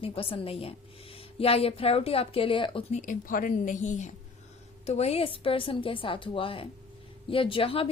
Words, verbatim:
उतनी पसंद नहीं है, या ये प्रायोरिटी आपके लिए उतनी इम्पोर्टेंट नहीं है। तो वही इस पर्सन के साथ हुआ है। या जहां भी